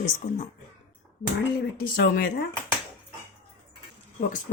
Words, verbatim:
చేసుకుందాం. బాణలి పెట్టి స్టవ్ మీద ఒక స్పూన్